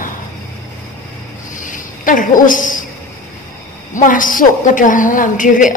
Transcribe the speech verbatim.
terus masuk ke dalam diri